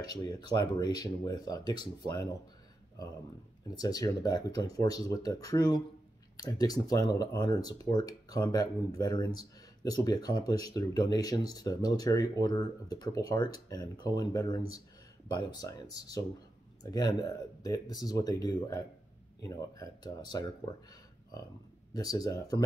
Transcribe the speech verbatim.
Actually a collaboration with uh, Dixon Flannel. Um, and it says here on the back, we've joined forces with the crew at Dixon Flannel to honor and support combat wounded veterans. This will be accomplished through donations to the Military Order of the Purple Heart and Cohen Veterans Bioscience. So again, uh, they, this is what they do at, you know, at uh, CytoCorps. Um, this is uh, for